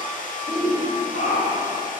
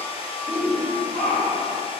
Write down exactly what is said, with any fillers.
(no speech)